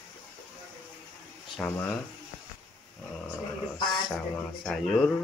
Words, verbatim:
sama uh, sama sayur